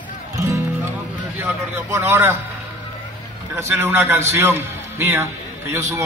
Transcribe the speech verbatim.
Bueno, ahora quiero hacerles una canción mía que yo subo.